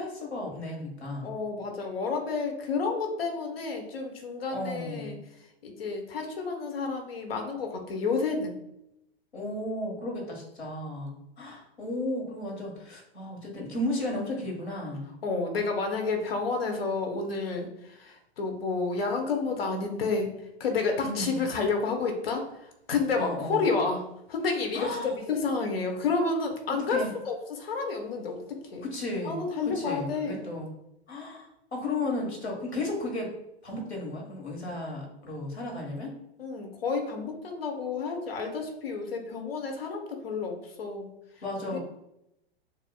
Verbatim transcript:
할 수가 없네, 그러니까. 어, 맞아. 워라밸 그런 것 때문에 좀 중간에 어, 이제 탈출하는 사람이 많은 것 같아, 요새는. 오, 그러겠다, 진짜. 오, 그럼 완전, 아, 어쨌든 근무 시간이 엄청 길구나. 어, 내가 만약에 병원에서 오늘 또 뭐 야간 근무도 아닌데 그 내가 딱 집을 응, 가려고 하고 있다? 근데 어, 막 콜이 어. 와. 선생님 이거 진짜 위급 상황이에요. 그러면은 안 갈 어떡해. 수가 없어. 사람이 없는데 어떡해. 아, 나 그치, 달려가야 그치. 그게 돼. 또. 아, 그러면은 진짜, 그럼 계속 그게 반복되는 거야? 그럼 의사로 살아가려면? 응, 거의 반복된다고 해야지. 알다시피 요새 병원에 사람도 별로 없어. 맞아.